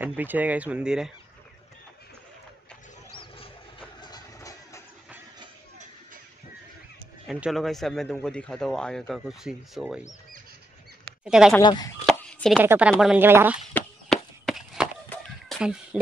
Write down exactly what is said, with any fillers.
And पीछे guys मंदिर है। एंड चलो गाइस अब मैं तुमको दिखाता हूँ आगे का कुछ सीन। सो भाई तो गाइस हम लोग सीढ़ी चढ़ के ऊपर हम बोर्ड मंदिर में जा रहे हैं।